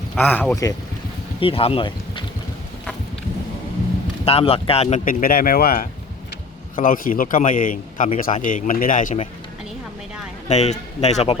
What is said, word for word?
อ่าโอเคพี่ถามหน่อยตามหลักการมันเป็นไปได้ไหมว่าเราขี่รถเข้ามาเองทำเอกสารเองมันไม่ได้ใช่ไหมอันนี้ทำไม่ได้ในในสปป